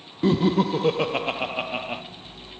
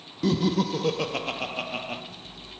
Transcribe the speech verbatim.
(no speech)